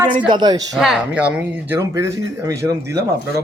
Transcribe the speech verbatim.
দাদা এসে আমি আমি যেরকম পেরেছি আমি সেরকম দিলাম, আপনারা